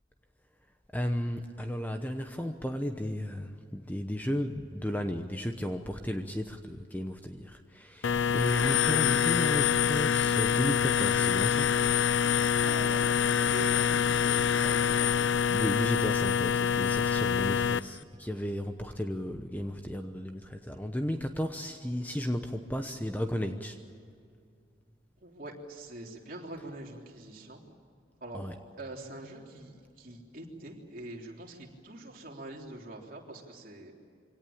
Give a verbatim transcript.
Euh, alors la dernière fois, on parlait des, euh, des, des jeux de l'année, des jeux qui ont remporté le titre de Game of the Year. Et on était arrivé à la réponse deux mille quatorze, c'est bien ça? De, de G T A cinq, ouais, qui est sorti en deux mille treize, qui avait remporté le, le Game of the Year de deux mille treize. Alors en deux mille quatorze, si, si je ne me trompe pas, c'est Dragon Age. Ouais, c'est c'est bien Dragon Age Inquisition. Ouais. Alors, euh, c'est un jeu qui, qui était, et je pense qu'il est toujours sur ma liste de jeux à faire parce que c'est